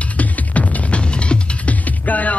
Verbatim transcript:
Going on.